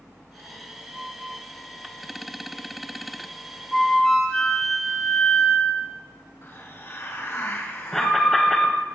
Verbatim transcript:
(no speech)